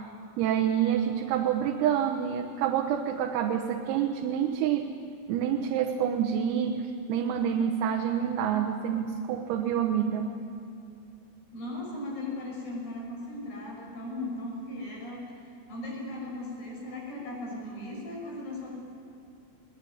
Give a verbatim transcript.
E aí a gente acabou brigando, e acabou que eu fiquei com a cabeça quente, nem te, nem te respondi, nem mandei mensagem, nem nada. Você me desculpa, viu, amiga? Nossa, mas ele parecia um cara concentrado, tão, tão fiel, tão dedicado a você. Será que ele está fazendo isso ou é coisa da sua